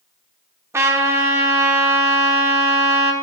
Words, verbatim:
(no speech)